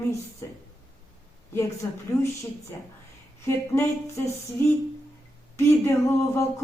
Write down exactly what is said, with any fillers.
місце, як заплющиться, хитнеться світ, піде голова